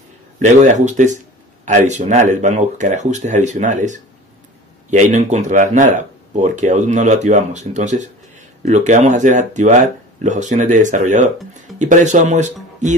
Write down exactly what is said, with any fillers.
Luego de ajustes adicionales, van a buscar ajustes adicionales y ahí no encontrarás nada porque aún no lo activamos. Entonces lo que vamos a hacer es activar las opciones de desarrollador, y para eso vamos a ir